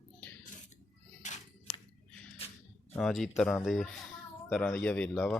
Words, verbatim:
ਆ ਜੀ ਤਰ੍ਹਾਂ ਦੇ ਤਰ੍ਹਾਂ ਦੀਆਂ ਵੇਲਾਂ ਵਾ।